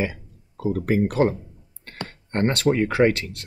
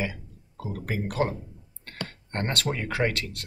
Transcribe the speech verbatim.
called a bin column, and that's what you're creating. So